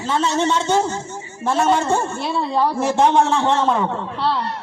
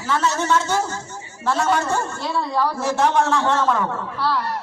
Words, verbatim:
ನನ್ನ ನೀ ಮಾಡ್ತಿ ನನ್ನ ಮಾಡ್ತಿ ಏನು ಯಾವ್ದು ನೀ ದಾವ್ ಅದನ್ನ ಹೇಳ ಮಾಡ್ಬೇಕು.